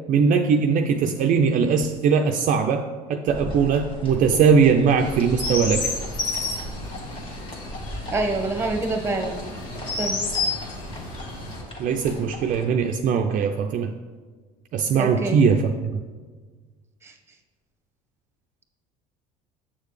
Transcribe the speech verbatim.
منك إنك تسأليني الأسئلة الصعبة حتى أكون متساويا معك في المستوى لك. أيوة أنا هعمل كده فعلا. استنى. ليست مشكلة إنني أسمعك يا فاطمة. أسمعك يا فاطمة.